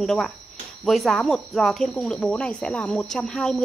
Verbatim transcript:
đâu ạ. Với giá một giò Thiên Cung Lựa Bố này sẽ là một trăm hai mươi